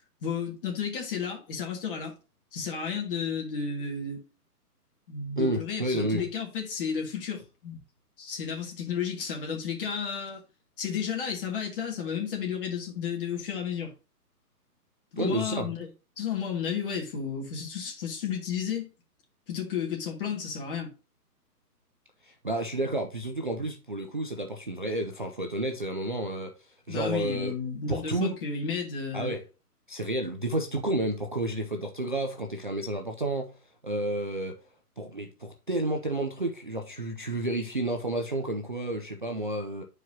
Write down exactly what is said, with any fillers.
Vos- Dans tous les cas, c'est là et ça restera là. Ça sert à rien de, de, de Hum, pleurer parce oui, que dans tous les oui. cas, en fait, c'est le futur. C'est l'avancée technologique. Ça va dans tous les cas, c'est déjà là et ça va être là. Ça va même s'améliorer de, de- de- au fur et à mesure. Pour Ouais, mais c'est moi, à mon ça. a- de toute façon, moi, à mon avis, ouais, il faut, faut, surtout- faut surtout l'utiliser plutôt que, que de s'en plaindre. Ça sert à rien. Bah, je suis d'accord. Puis surtout qu'en plus, pour le coup, ça t'apporte une vraie aide. Enfin, faut être honnête, c'est un moment, euh, Bah genre, oui, euh, le nombre pour de fois tout. qu'ils m'aident. Ah euh, ouais, c'est réel. Des fois, c'est tout con même pour corriger les fautes d'orthographe, quand t'écris un message important. euh, pour, mais pour tellement, tellement de trucs. Genre, tu, tu veux vérifier une information comme quoi, euh, je sais pas moi. euh,